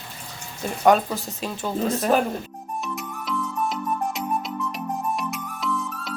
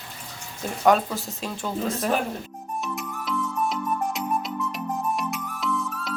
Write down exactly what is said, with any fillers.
All processing চলতেছে।